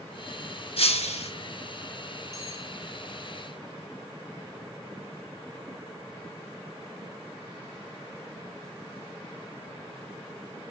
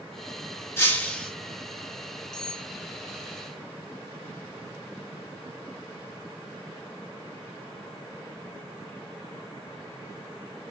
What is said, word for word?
(no speech)